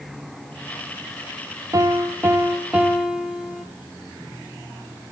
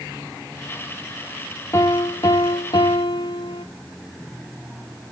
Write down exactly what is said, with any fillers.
(no speech)